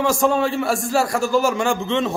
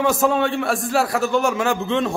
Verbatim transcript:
Assalomu alaykum azizlar, qadrdonlar. Mana bugun